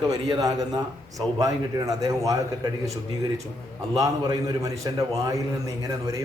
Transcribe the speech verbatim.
വലിയതാകുന്ന സൗഭാഗ്യം കിട്ടിയാണ്. അദ്ദേഹം വായൊക്കെ കഴുകി ശുദ്ധീകരിച്ചു. അള്ളാഹ് എന്ന് പറയുന്ന ഒരു മനുഷ്യൻ്റെ വായിൽ നിന്ന് ഇങ്ങനെ ഒരേ